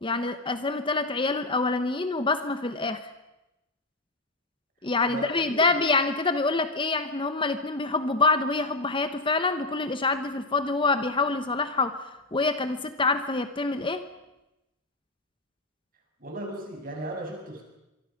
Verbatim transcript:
يعني اسامي ثلاث عياله الاولانيين وبصمه في الاخر. يعني ده بي ده بي يعني كده بيقول لك ايه، يعني ان هما الاتنين بيحبوا بعض وهي حب حياته فعلا، وكل الاشاعات دي في الفاضي، هو بيحاول يصالحها وهي كانت ست عارفه هي بتعمل ايه. والله بصي، يعني انا شفت